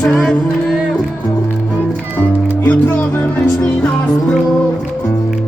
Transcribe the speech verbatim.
Jutro wymyśli nas próg.